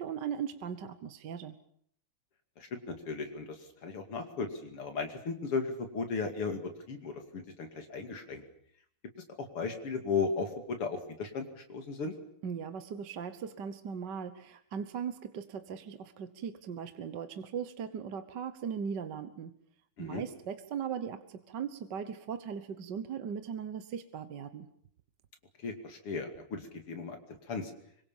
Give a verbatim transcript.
und eine entspannte Atmosphäre. Das stimmt natürlich und das kann ich auch nachvollziehen. Aber manche finden solche Verbote ja eher übertrieben oder fühlen sich dann gleich eingeschränkt. Gibt es da auch Beispiele, wo Rauchverbote auf Widerstand gestoßen sind? Ja, was du beschreibst, ist ganz normal. Anfangs gibt es tatsächlich oft Kritik, zum Beispiel in deutschen Großstädten oder Parks in den Niederlanden. Mhm. Meist wächst dann aber die Akzeptanz, sobald die Vorteile für Gesundheit und Miteinander sichtbar werden. Okay, verstehe. Ja gut, es geht wie immer um Akzeptanz.